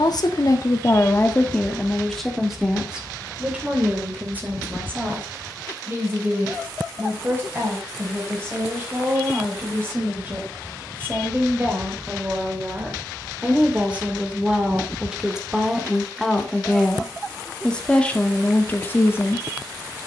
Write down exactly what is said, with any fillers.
Also connected with our arrival here, another circumstance, which more nearly concerns myself. Vis-a-vis my first act of what the sailors were allowed to be seen to sanding down a royal yard. Any vessel does well which gets violently out a gale, especially in the winter season.